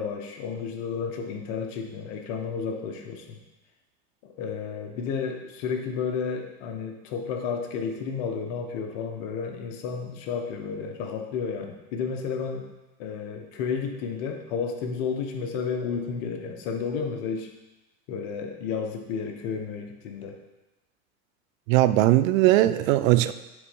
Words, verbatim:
yavaş. Onun dışında zaten çok internet çekmiyor. Ekrandan uzaklaşıyorsun. Ee, bir de sürekli böyle hani toprak artık elektriği mi alıyor, ne yapıyor falan böyle. Yani insan şey yapıyor böyle, rahatlıyor yani. Bir de mesela ben e, köye gittiğimde havası temiz olduğu için mesela benim uykum gelir yani. Sende oluyor mu mesela hiç böyle yazlık bir yere köye möye gittiğinde? Ya bende de e, acı.